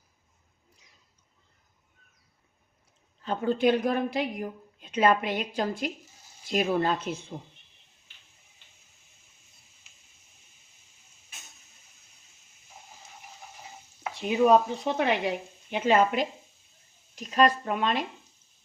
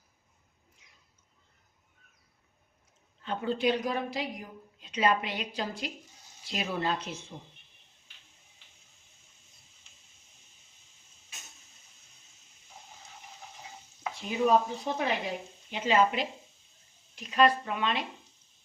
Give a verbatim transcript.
આપણું તેલ ગરમ થઈ ગયું એટલે આપણે એક ચમચી જીરું નાખીશું. જીરું આપણું સોતળાઈ જાય એટલે આપણે તીખાશ પ્રમાણે